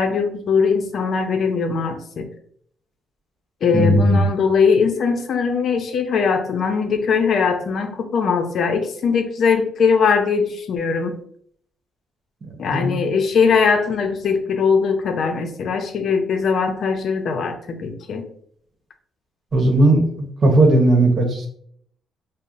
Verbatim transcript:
Bir huzuru insanlar veremiyor maalesef. Ee, bundan dolayı insan sanırım ne şehir hayatından ne de köy hayatından kopamaz ya. İkisinde güzellikleri var diye düşünüyorum. Yani şehir hayatında güzellikleri olduğu kadar mesela şehir dezavantajları da var tabii ki. O zaman kafa dinlemek açısından